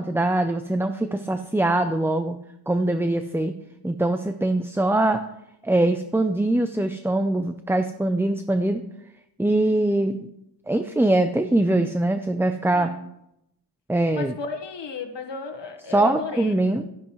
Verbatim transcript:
quantidade, você não fica saciado logo como deveria ser. Então você tende só a é, expandir o seu estômago, ficar expandindo, expandindo. E, enfim, é terrível isso, né? Você vai ficar Mas é, foi. Mas eu, eu só adorei. comendo.